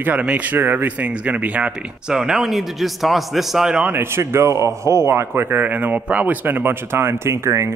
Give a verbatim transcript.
We gotta make sure everything's gonna be happy. So now we need to just toss this side on. It should go a whole lot quicker, and then we'll probably spend a bunch of time tinkering